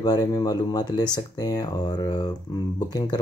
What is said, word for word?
बारे में मालूमात ले सकते हैं और बुकिंग कर